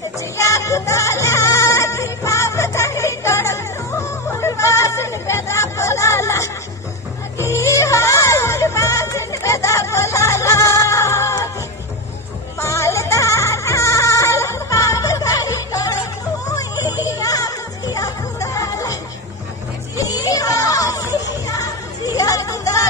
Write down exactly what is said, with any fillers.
Yeah.